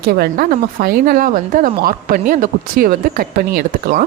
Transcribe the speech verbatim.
வைக்க வேண்டாம். நம்ம ஃபைனலாக வந்து அதை மார்க் பண்ணி அந்த குச்சியை வந்து கட் பண்ணி எடுத்துக்கலாம்.